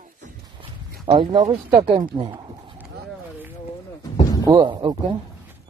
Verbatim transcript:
Hy is nog 'n stuk in nie. O, okay.